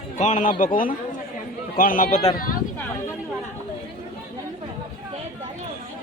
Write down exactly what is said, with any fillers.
कौन नब कौन कौन नब तार